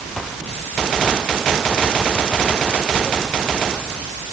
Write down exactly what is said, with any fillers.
(no speech)